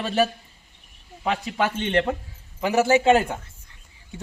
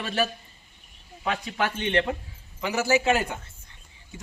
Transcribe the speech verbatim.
बदल्यात पाचची पाच लिहिले आपण पंधरातला एक काढायचा.